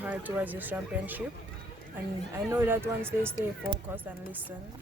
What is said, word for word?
hard towards this championship, and I know that once they stay focused and listen